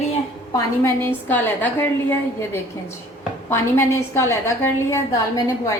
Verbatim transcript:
है। पानी मैंने इसका अलहदा कर लिया है, ये देखें जी, पानी मैंने इसका अलहदा कर लिया है। दाल मैंने बॉयल